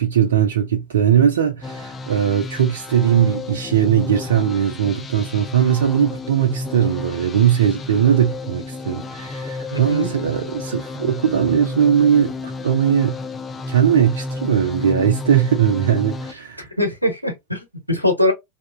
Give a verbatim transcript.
fikirden çok gitti. Hani mesela e, çok istediğim bir iş yerine girsem mezun olduktan sonra falan mesela bunu kutlamak isterim böyle. Bunu sevdiklerini de kutlamak isterim. Ama mesela sırf okuldan mezun olmayı kutlamayı kendime yakıştırmıyorum ya. İstemiyorum yani. Bir fotoğraf